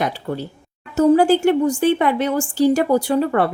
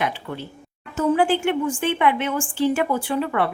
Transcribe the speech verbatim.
Start করি। তোমরা দেখলে বুঝতেই পারবে ওর স্কিনটা প্রচণ্ড প্রবলেম